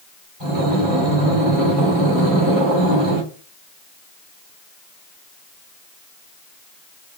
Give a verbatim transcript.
(no speech)